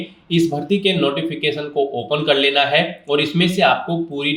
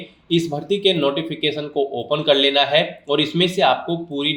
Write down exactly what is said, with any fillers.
इस भर्ती के नोटिफिकेशन को ओपन कर लेना है और इसमें से आपको पूरी